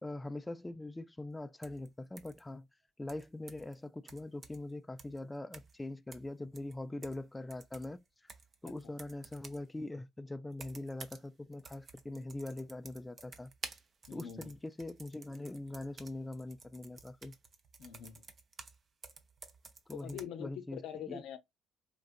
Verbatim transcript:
अ, हमेशा से म्यूज़िक सुनना अच्छा नहीं लगता था, बट हाँ, लाइफ़ में मेरे ऐसा कुछ हुआ जो कि मुझे काफ़ी ज़्यादा अ, चेंज कर दिया। जब मेरी हॉबी डेवलप कर रहा था मैं, तो उस दौरान ऐसा हुआ कि अ, जब मैं मेहंदी लगाता था तो मैं ख़ास करके मेहंदी वाले गाने बजाता था। तो उस हुँ, तरीके से मुझे गाने गाने सुनने का मन करने लगा फिर। हुँ, हुँ। तो तो वही अभी मतलब वही किस चीज़ प्रकार थी के कि गाने आप